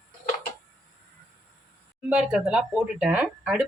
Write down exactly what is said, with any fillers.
செம்பருக்கத்தெல்லாம் போட்டுட்டேன். அடுப்பு